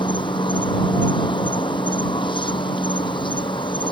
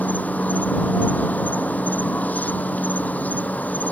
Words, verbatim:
(no speech)